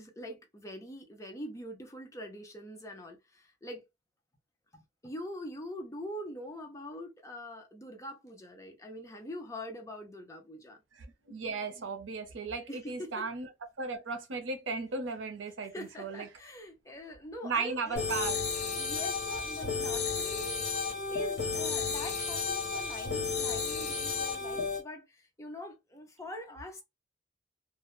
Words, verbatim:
like very very beautiful traditions and all. Like you you do know about uh, Durga Puja, right? I mean, have you heard about Durga Puja? Yes, obviously. Like it is done for approximately ten to eleven days, I think so. Like Uh, no, I nine hours pass. yes, no, the Navratri is uh, that kind of a nine nine days or nights, but you know, for us